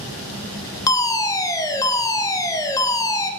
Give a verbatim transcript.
(no speech)